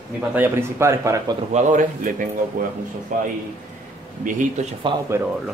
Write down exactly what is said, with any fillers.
Mi pantalla principal es para cuatro jugadores, le tengo pues un sofá ahí viejito, chafado, pero lo